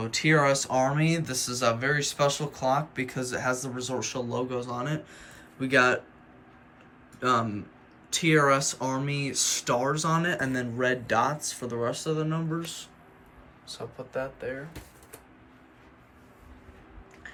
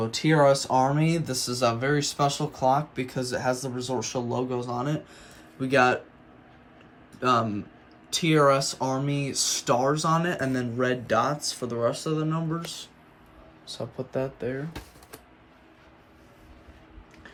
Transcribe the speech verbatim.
T R S Army, this is a very special clock because it has the Resort Show logos on it. We got um, T R S Army stars on it and then red dots for the rest of the numbers. So I'll put that there.